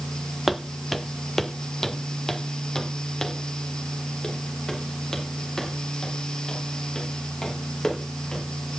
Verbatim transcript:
(no speech)